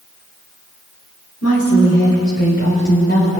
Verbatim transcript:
My silly head is being often enough.